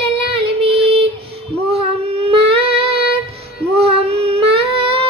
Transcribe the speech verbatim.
Muhammad Muhammad